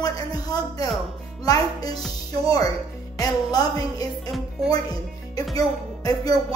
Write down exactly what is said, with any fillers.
and hug them. Life is short and loving is important. If you're if you're